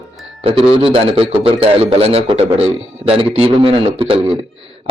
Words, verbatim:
ప్రతిరోజు దానిపై కొబ్బరికాయలు బలంగా కొట్టబడేవి. దానికి తీవ్రమైన నొప్పి కలిగేది.